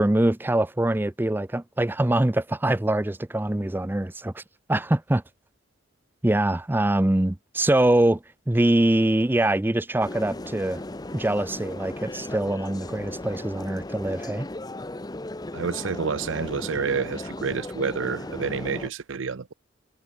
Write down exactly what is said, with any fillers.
remove California, it'd be like like among the five largest economies on Earth. So yeah. Um, so the yeah, you just chalk it up to jealousy, like it's still among the greatest places on Earth to live, hey? I would say the Los Angeles area has the greatest weather of any major city on the planet.